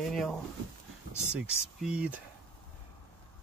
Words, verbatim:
manual, six speed.